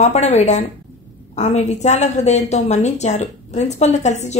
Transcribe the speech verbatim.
ఆపణ వేడాను. ఆమె విశాల హృదయంతో మన్నించారు. ప్రిన్సిపల్ను కలిసి